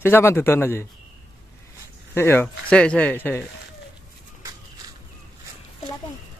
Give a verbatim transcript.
Saya sampean dodon aja. Sik yo, sik sik sik. Silakan.